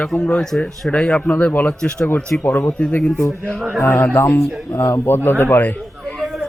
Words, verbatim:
এরকম রয়েছে সেটাই আপনাদের বলার চেষ্টা করছি, পরবর্তীতে কিন্তু দাম বদলাতে পারে।